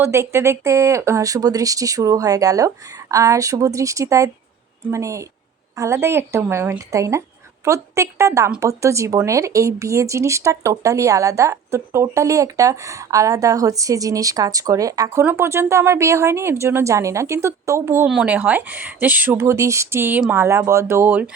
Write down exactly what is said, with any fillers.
তো দেখতে দেখতে শুভদৃষ্টি শুরু হয়ে গেল। আর শুভদৃষ্টি তাই মানে আলাদাই একটা মোমেন্ট, তাই না? প্রত্যেকটা দাম্পত্য জীবনের এই বিয়ে জিনিসটা টোটালি আলাদা। তো টোটালি একটা আলাদা হচ্ছে জিনিস কাজ করে। এখনও পর্যন্ত আমার বিয়ে হয়নি, এর জন্য জানি না, কিন্তু তবুও মনে হয় যে শুভদৃষ্টি, মালা বদল,